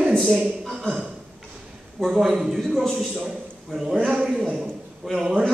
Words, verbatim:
and say, uh-uh, we're going to do the grocery store, we're going to learn how to read a label, we're going to learn how